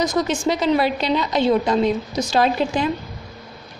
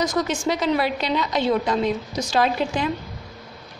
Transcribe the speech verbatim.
उसको किस में कन्वर्ट करना है, अयोटा में। तो स्टार्ट करते हैं।